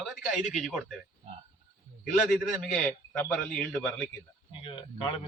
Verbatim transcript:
ಅದಕ್ಕೆ ಐದು ಕೆಜಿ ಕೊಡ್ತೇವೆ. ಇಲ್ಲದಿದ್ರೆ ನಿಮಗೆ ರಬ್ಬರ್ ಅಲ್ಲಿ ಈಲ್ಡ್ ಬರ್ಲಿಕ್ಕಿಲ್ಲ.